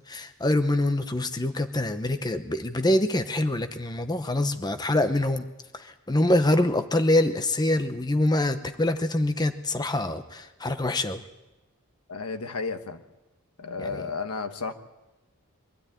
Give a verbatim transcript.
ايرون مان واحد و اتنين و تلاتة وكابتن امريكا، ب- البدايه دي كانت حلوه، لكن الموضوع خلاص بقى اتحرق منهم. ان هم يغيروا الابطال اللي هي الاساسيه ويجيبوا بقى التكمله بتاعتهم، دي كانت صراحه حركه وحشه قوي. هي دي حقيقة فعلا. يعني آه، انا بصراحة